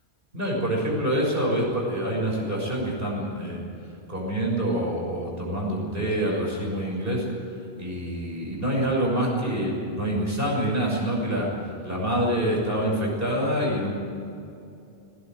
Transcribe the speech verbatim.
No, y por ejemplo eso, ves, pa- eh, hay una situación que están eh, comiendo o, o tomando un té, algo así muy inglés, y, y no hay algo más que, no hay ni sangre ni nada, sino que la, la madre estaba infectada y